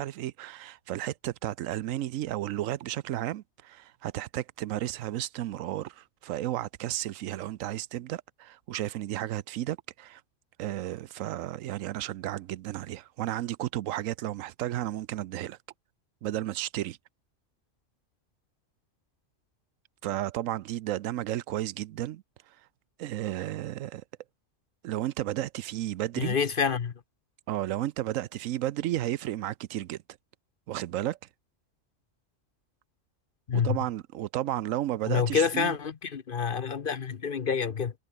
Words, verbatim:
عارف ايه. فالحتة بتاعت الألماني دي أو اللغات بشكل عام هتحتاج تمارسها باستمرار، فاوعى تكسل فيها لو انت عايز تبدأ وشايف ان دي حاجة هتفيدك. آه فيعني انا اشجعك جدا عليها، وانا عندي كتب وحاجات لو محتاجها انا ممكن اديها لك بدل ما تشتري. فطبعا دي ده, ده مجال كويس جدا. آه لو انت بدأت فيه يا بدري. ريت فعلا. اه لو انت بدأت فيه بدري هيفرق معاك كتير جدا، واخد بالك. مم. وطبعا وطبعا لو ما ولو بدأتش كده فيه. فعلا ممكن آه، ابدا من الترم الجاي او كده.